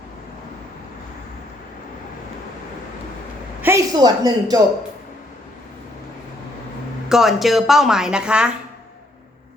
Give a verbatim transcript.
ให้สวดหนึ่งจบก่อนเจอเป้าหมายนะคะ